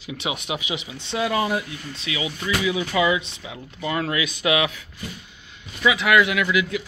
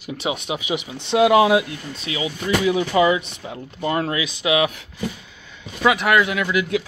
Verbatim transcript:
You can tell stuff's just been set on it. You can see old three-wheeler parts, Battle at the Barn race stuff. Front tires I never did get